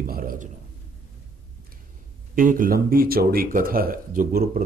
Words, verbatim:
महाराज ने एक लंबी चौड़ी कथा है जो गुरु